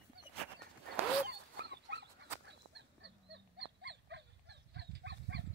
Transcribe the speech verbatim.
(no speech)